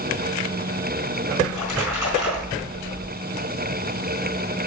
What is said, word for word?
(no speech)